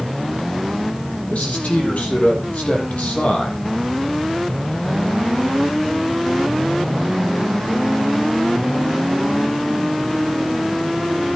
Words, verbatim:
Missus Teeter stood up and stepped aside.